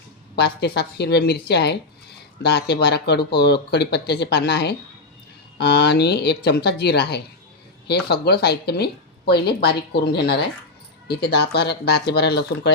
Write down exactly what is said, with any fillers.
पाच ते सात हिरव्या मिरच्या आहे, दहा ते बारा कडू कढीपत्त्याचे पानं आहे आणि एक चमचा जिरा आहे. हे सगळं साहित्य मी पहिले बारीक करून घेणार आहे. इथे दहा बारा दहा ते बारा लसूण कळ्या